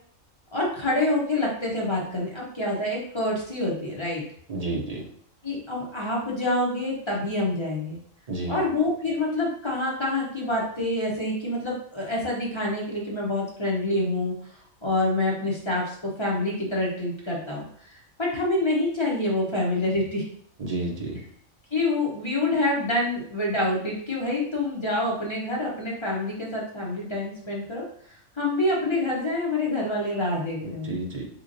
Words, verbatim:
और खड़े होके लगते थे बात करने। अब क्या होता है, एक कर्टसी होती है, राइट? जी, जी। कि अब आप जाओगे तभी हम जाएँगे। जी। और वो फिर मतलब कहाँ-कहाँ की बातें ऐसे ही कि मतलब अ, ऐसा दिखाने के लिए कि मैं बहुत फ्रेंडली हूँ और मैं अपने स्टाफ्स को फैमिली की तरह ट्रीट करता हूँ। बट हमें नहीं चाहिए वो फ़ैमिलियरिटी। जी, जी। कि we would have done without it, कि भाई तुम जाओ अपने घर, अपने फैमिली के साथ फैमिली टाइम स्पेंड करो। हम भी अपने घर जाएँ, हमारे घर वाले राह देख रहे हैं। जी, जी।